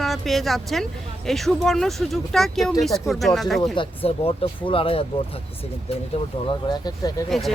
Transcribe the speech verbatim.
পেয়ে যাচ্ছেন। এই সুবর্ণ সুযোগটা কেউ মিস করবেন না। দেখেন বড়টা ফুল আড়াই হাত বড় থাকতেছে, কিন্তু এটা ডলার করে এক একটা এক একটা